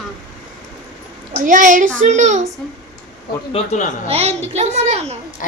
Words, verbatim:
అయ్యా ఏడుస్తుండు కొట్టొద్దు నాన్న ఎందుకు ఏడుస్తున్నావు